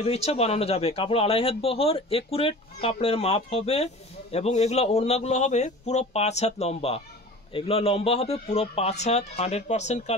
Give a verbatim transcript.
ইচ্ছা বানানো যাবে। কাপড় আড়াই হাত বহর, একুরেট কাপড়ের মাপ হবে এবং এগুলো ওড়নাগুলো হবে পুরো পাঁচ হাত লম্বা। এগুলো লম্বা হবে পুরো পাঁচ হাত, হান্ড্রেড পার্সেন্ট